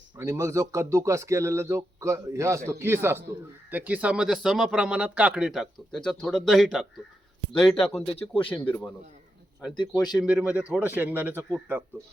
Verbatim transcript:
आणि मग जो कद्दूकस केलेला जो क हे असतो किस असतो त्या किसामध्ये सम प्रमाणात काकडी टाकतो, त्याच्यात थोडं दही टाकतो, दही टाकून त्याची कोशिंबीर बनवतो आणि ती कोशिंबीरमध्ये थोडं शेंगदाण्याचं कूट टाकतो